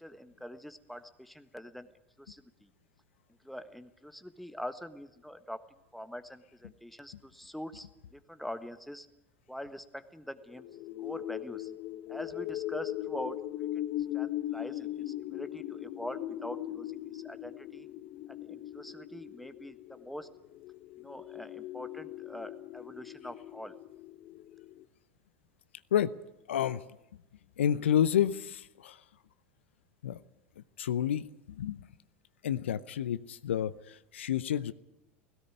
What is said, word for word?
digital encourages participation rather than inclusivity. Inclu- inclusivity also means you know adopting formats and presentations to suit different audiences while respecting the game's core values. As we discussed throughout, cricket's strength lies in its ability to evolve without losing its identity, and inclusivity may be the most you know uh, important uh, evolution of all. Right. Um, inclusive uh, truly encapsulates the future